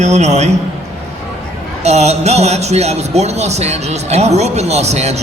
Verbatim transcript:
Illinois? Uh, no, actually, I was born in Los Angeles. I oh. grew up in Los Angeles.